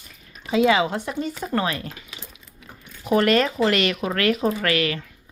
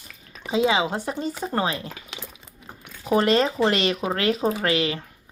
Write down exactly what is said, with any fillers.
เขย่าเขาสักนิดสักหน่อยโคเลโคเลโคเลโคเล